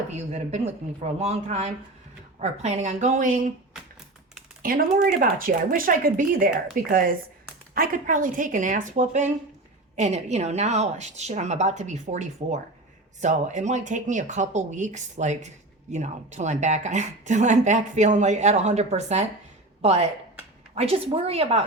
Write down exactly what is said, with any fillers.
of you that have been with me for a long time are planning on going, and I'm worried about you. I wish I could be there because I could probably take an ass whooping, and you know, now shit, I'm about to be forty-four, so it might take me a couple weeks, like, you know, till I'm back till I'm back feeling like at one hundred percent, but I just worry about